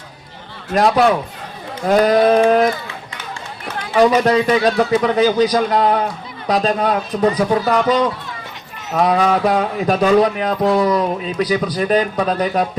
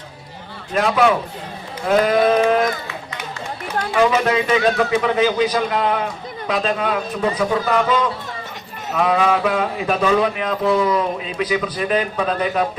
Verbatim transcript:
Yapaw. Eh, ako mo dahil tayo kadbaktibar kayo official nga pada nga sumber sa porta po. Uh, idadolwan niya po A B C President pada kay